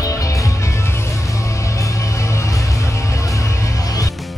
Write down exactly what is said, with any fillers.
(no speech)